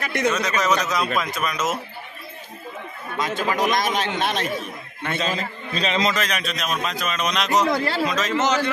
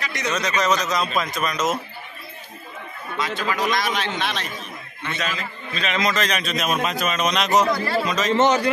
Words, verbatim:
देखो देखो देखो हम पंच पांडव पांच पांडव ना ना ना नहीं मुझे मुझे मोटो जान चुके हैं हम पांच पांडव ना को मोटो